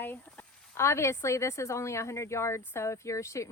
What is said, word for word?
Obviously, this is only one hundred yards, so if you're shooting